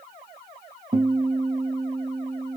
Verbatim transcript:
(no speech)